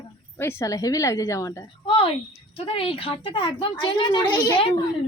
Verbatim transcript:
ওই শালা হেভি লাগছে জামাটা। ওই তোদের এই ঘাটটা তো একদম চেঞ্জ হয়ে যাবে।